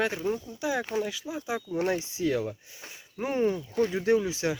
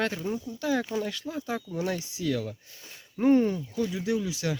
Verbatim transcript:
метрів. Ну, так як вона йшла, так вона і сіяла. Ну, ходю, дивлюся,